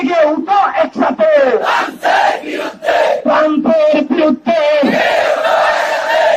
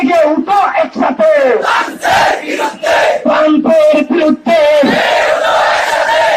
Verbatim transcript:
উঠো একসাথে প্রান্তের বিরুদ্ধে।